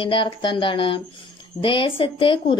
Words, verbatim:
ഇതിന്റെ അർത്ഥം എന്താണ്? ദേശത്തെ കുറിച്ച്